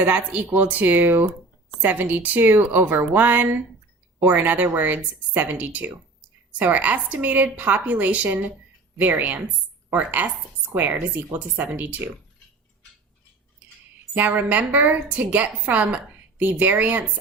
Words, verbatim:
So that's equal to seventy-two over one, or in other words, seventy-two. So our estimated population variance, or S squared, is equal to seventy-two. Now remember, to get from the variance